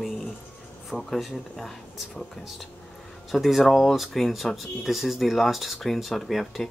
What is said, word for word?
me focus it. Ah, it's focused. So these are all screenshots. This is the last screenshot we have taken.